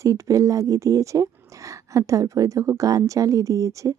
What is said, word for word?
Seat belt লাগিয়ে দিয়েছে আর তারপরে দেখো গান চালিয়ে দিয়েছে।